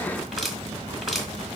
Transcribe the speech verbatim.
(no speech)